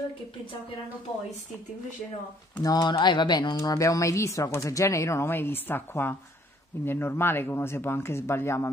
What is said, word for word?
Che pensavo che erano Post-it, invece no. No, no eh, vabbè, non, non abbiamo mai visto una cosa del genere, io non l'ho mai vista qua. Quindi è normale che uno si può anche sbagliare.